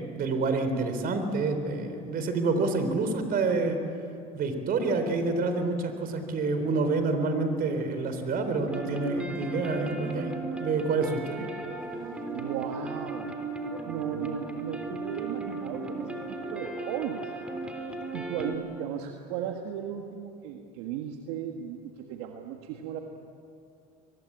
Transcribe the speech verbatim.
de lugares interesantes, de, de ese tipo de cosas, incluso hasta de, de historia que hay detrás de muchas cosas que uno ve normalmente en la ciudad, pero no tiene ni idea de, lo que hay, de cuál es su historia. ¿Cuál ha sido el último que, que viste y que te llamó muchísimo la atención?